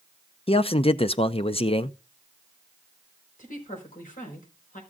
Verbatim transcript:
He often did this while he was eating. To be perfectly frank, I